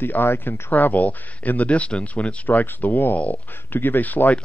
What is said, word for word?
the eye can travel in the distance when it strikes the wall. To give a slight